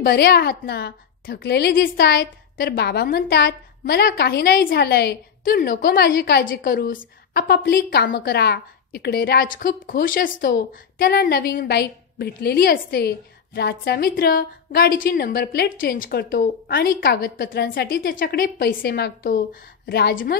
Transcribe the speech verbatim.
बरे आहात ना? थकलेले दिसतायत. तर बाबा म्हणतात, मला काही नाही झालंय, तू नको माझी काळजी करूस, आपापली कामं करा. इकडे राज खूप खुश असतो. त्याला नवीन बाईक भेटलेली असते. राजचा मित्र गाडीची नंबर प्लेट चेंज करतो आणि कागदपत्रांसाठी त्याच्याकडे पैसे मागतो. राज